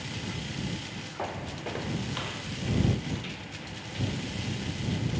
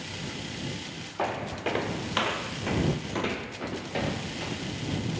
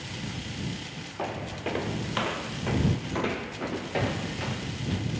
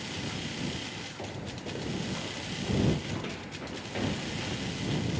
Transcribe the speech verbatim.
(no speech)